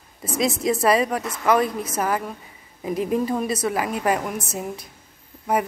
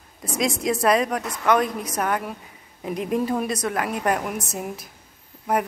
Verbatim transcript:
Das wisst ihr selber, das brauche ich nicht sagen, wenn die Windhunde so lange bei uns sind. Weil